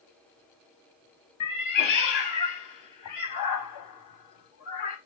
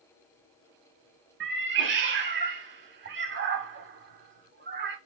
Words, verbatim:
(no speech)